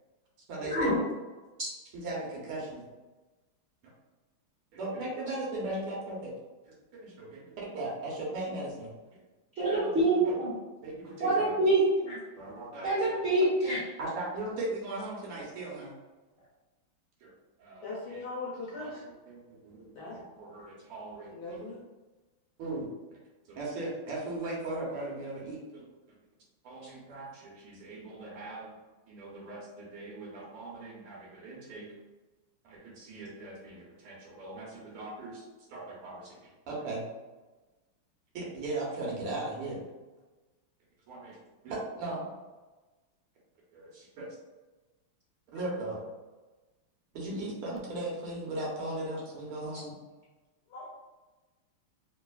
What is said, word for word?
So they said, he's having a concussion. Don't take the medicine, man. You got to take it. Take that. That's your pain medicine. What a beat. What a beat. I thought you don't think we're going home tonight still, huh? That's the only concussion. That's food. That's it. That's what we wait for her to be able to eat. Following fraction, she's able to have, you know, the rest of the day without vomiting, having good intake. I could see it as being a potential. But I'll message the doctors, start that conversation. Okay. Yeah, yeah, I'm trying to get out of here. Just want me. No. There, though. Did you eat something today, please, without throwing it out so we go home?